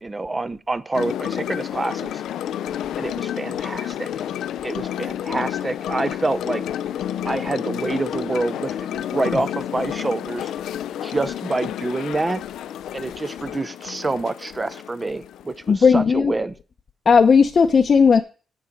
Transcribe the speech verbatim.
you know, on, on par with my synchronous classes. And it was fantastic. It was fantastic. I felt like I had the weight of the world lifted right off of my shoulders just by doing that. And it just reduced so much stress for me, which was were such you, a win. Uh, were you still teaching with